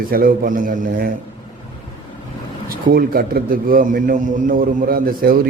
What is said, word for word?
செலவு பண்ணுங்கன்னு ஸ்கூல் கட்டுறதுக்கோ முன்ன முன்ன ஒரு முறை அந்த செவரி